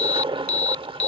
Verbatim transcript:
(no speech)